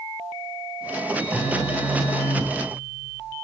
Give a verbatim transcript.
(no speech)